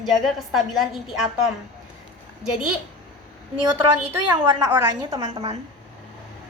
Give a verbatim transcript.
jaga kestabilan inti atom. Jadi neutron itu yang warna oranye teman-teman.